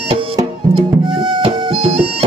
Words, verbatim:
(no speech)